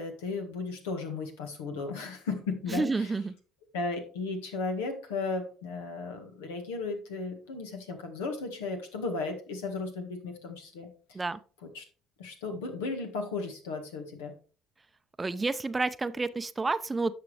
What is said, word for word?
э, ты будешь тоже мыть посуду. Да? Э, И человек э, э, реагирует, э, ну, не совсем как взрослый человек, что бывает и со взрослыми людьми в том числе. Да. Вот ш- что бы- были ли похожие ситуации у тебя? Э, Если брать конкретную ситуацию, ну, вот